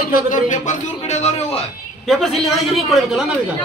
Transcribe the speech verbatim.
paper ಇವ್ರ ಕಡೆ ಅದಾವ್ರಿ ಅವ ಪೇಪರ್ಸ್ ಇಲ್ಲಿ ಕೊಡ್ಬೇಕಲ್ಲ ನಾವೀಗ